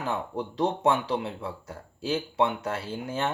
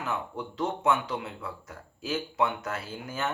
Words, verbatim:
नौ वो दो पंक्तों में विभक्त है, एक पंक्ता ही न्याय